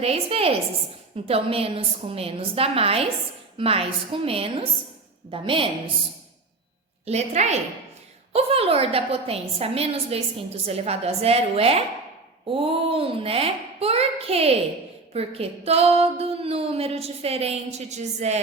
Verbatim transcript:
três vezes. Então, menos com menos dá mais, mais com menos dá menos. Letra E. O valor da potência menos dois quintos elevado a zero é um, né? Por quê? Porque todo número diferente de zero